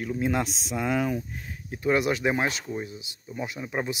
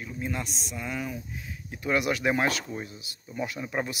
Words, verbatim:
iluminação e todas as demais coisas. Estou mostrando para vocês.